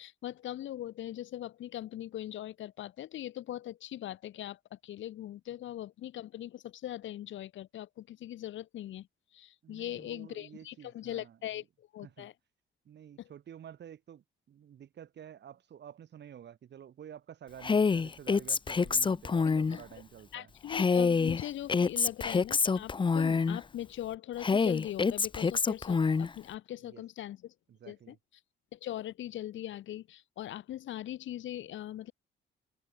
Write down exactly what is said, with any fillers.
बहुत कम लोग होते हैं जो सिर्फ अपनी कंपनी को एंजॉय कर पाते हैं। तो ये तो बहुत अच्छी बात है कि आप अकेले घूमते हो तो आप अपनी कंपनी को सबसे ज्यादा एंजॉय करते हो, आपको किसी की जरूरत नहीं है। ये नहीं एक वो ये ब्रेवरी का चीज मुझे लगता है एक वो हाँ। होता है। नहीं, छोटी उम्र था एक तो। दिक्कत क्या है, आप सु, आपने सुना ही होगा कि चलो कोई आपका सगा नहीं होता है, Hey, रिश्तेदार के it's घर पे घूम pixel लेते हैं, ये porn. सारा टाइम चलता है। एक्चुअली Hey, मुझे जो फी- it's लग रहा है ना कि pixel आप porn. आप मेच्योर थोड़ा सा जल्दी Hey, हो गए it's because of pixel your porn. अपने आपके यस, सर्कमस्टेंसेस की वजह से एग्जैक्टली। मेच्योरिटी जल्दी आ गई। और आपने सारी चीजें अ, मतलब